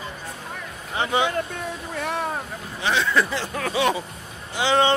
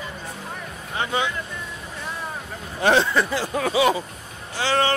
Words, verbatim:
How much beer do we have? I don't know. I don't know.